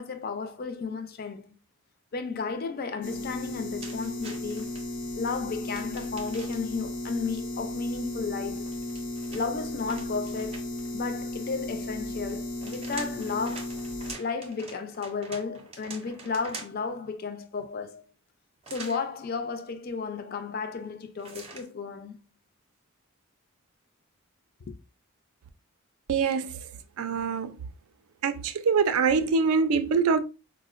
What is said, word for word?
is a powerful human strength. When guided by understanding and responsibility, love becomes the foundation hu- and me- of meaningful life. Love is not perfect, but it is essential. Without love, life becomes survival. When with love, love becomes purpose. So, what's your perspective on the compatibility topic? Please go on. Yes, uh, actually, what I think when people talk